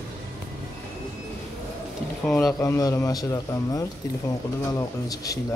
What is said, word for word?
Telefon raqamlari mana shu raqamlar. Telefon qilib aloqaga chiqishinglar